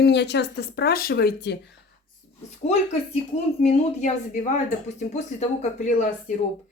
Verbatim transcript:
Меня часто спрашиваете, сколько секунд, минут я взбиваю, допустим, после того, как влила сироп.